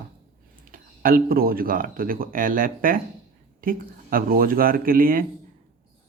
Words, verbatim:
अल्प रोजगार, तो देखो एल एप है, ठीक। अब रोजगार के लिए